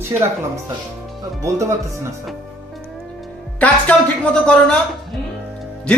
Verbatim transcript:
সে রাখলাম স্যার, বলতে পারতেছি না স্যার। কাজ কাম ঠিক মতো করো না।